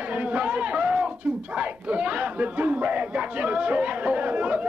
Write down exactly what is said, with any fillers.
Because the curl's too tight. The do-rag got you in a chokehold.